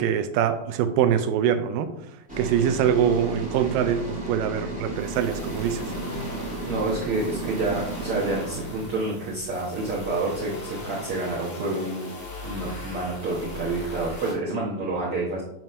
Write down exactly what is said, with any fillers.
que está, se opone a su gobierno, ¿no? Que si dices algo en contra de él, puede haber represalias, como dices. No, es que, es que ya, o sea, ya en ese punto en el que está El Salvador se, se, se ganaron fue un, un mandato dictador, pues ese mandato lo baja que